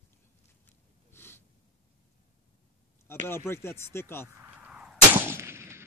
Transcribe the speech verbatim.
I bet I'll break that stick off.